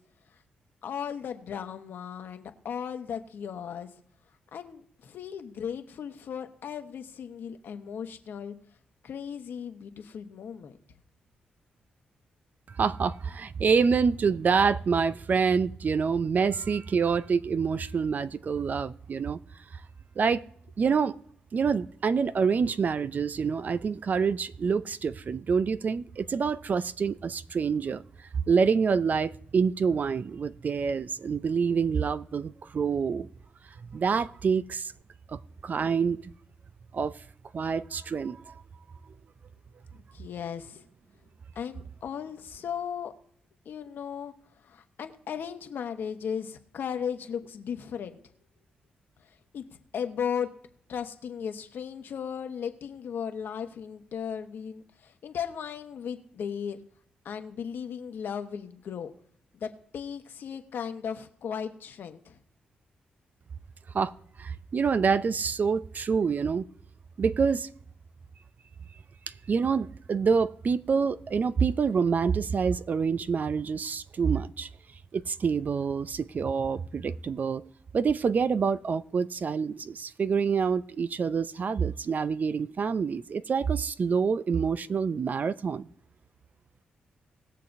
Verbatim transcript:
all the drama and all the chaos, and feel grateful for every single emotional, crazy, beautiful moment. Amen to that, my friend. You know, messy, chaotic, emotional, magical love. You know, like you know, you know, and in arranged marriages, you know, I think courage looks different, don't you think? It's about trusting a stranger, letting your life intertwine with theirs, and believing love will grow. That takes a kind of quiet strength. Yes, and also, you know, an arranged marriage's courage looks different. It's about trusting a stranger, letting your life intervene, intertwine with their, and believing love will grow. That takes a kind of quiet strength. Ha, you know, that is so true, you know, because you know the people you know people romanticize arranged marriages too much. It's stable, secure, predictable, but they forget about awkward silences, figuring out each other's habits, navigating families. It's like a slow emotional marathon.